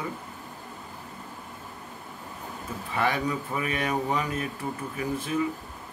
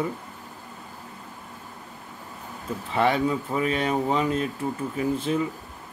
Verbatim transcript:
तो फाइव में फोर गए वन, ये टू टू कैंसिल,